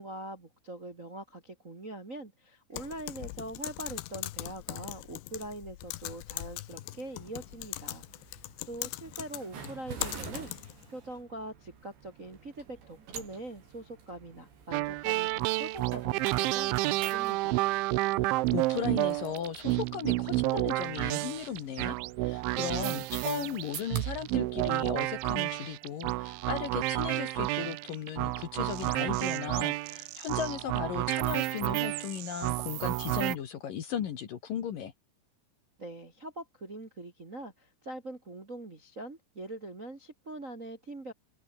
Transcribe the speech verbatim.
와 목적을 명확하게 공유하면 온라인에서 활발했던 대화가 오프라인에서도 자연스럽게 이어집니다. 또 실제로 오프라인에서는 표정과 즉각적인 피드백 덕분에 소속감이나 만족감이 더 커진다는 연구가 있습니다. 오프라인에서 소속감이 커진다는 점이 흥미롭네. 그럼 처음 모르는 사람들끼리 어색함을 줄이고 빠르게 친해질 수 있도록 돕는 구체적인 아이디어나 현장에서 바로 참여할 수 있는 활동이나 공간 디자인 요소가 있었는지도 궁금해. 네, 협업 그림 그리기나 짧은 공동 미션, 예를 들면 십 분 안에 팀별